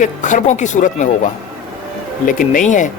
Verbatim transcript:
खरबों की सूरत में होगा, लेकिन नहीं है।